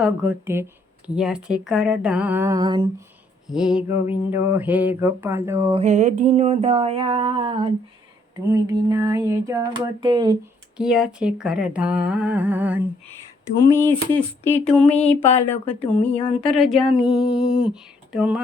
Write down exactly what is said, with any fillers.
জগতে কি আছে কার দান। হে গোবিন্দ হে গোপাল হে দীন দয়াল, তুমি বিনা এ জগতে কি আছে কার দান। তুমি সৃষ্টি তুমি পালক তুমি অন্তর্যামী, তোমার